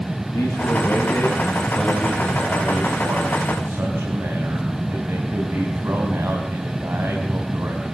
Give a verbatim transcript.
These were wicked, judges always want in such a manner that they could be thrown out in the diagonal direction.